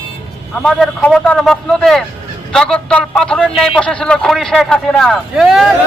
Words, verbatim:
আমাদের ক্ষমতার মসনদে জগদ্দল পাথরের ন্যায় বসেছিল খুনি শেখ হাসিনা।